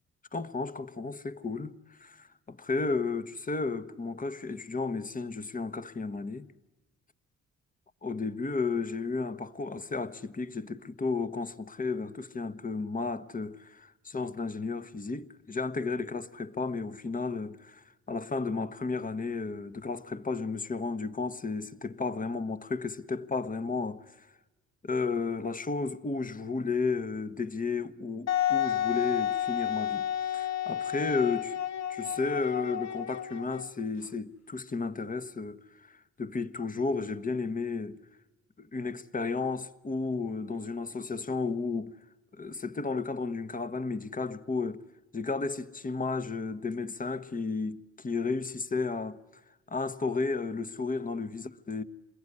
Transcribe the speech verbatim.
Je comprends, je comprends, c'est cool. Après, euh, tu sais, euh, pour mon cas, je suis étudiant en médecine, je suis en quatrième année. Au début, euh, j'ai eu un parcours assez atypique. J'étais plutôt concentré vers tout ce qui est un peu maths, euh, sciences d'ingénieur, physique. J'ai intégré les classes prépa, mais au final, euh, à la fin de ma première année euh, de classe prépa, je me suis rendu compte que c'était pas vraiment mon truc et c'était pas vraiment euh, la chose où je voulais euh, dédier ou où je voulais finir ma vie. Après, euh, tu, tu sais, euh, le contact humain, c'est, c'est tout ce qui m'intéresse euh, depuis toujours. J'ai bien aimé une expérience où, euh, dans une association où euh, c'était dans le cadre d'une caravane médicale. Du coup, euh, j'ai gardé cette image euh, des médecins qui, qui réussissaient à, à instaurer euh, le sourire dans le visage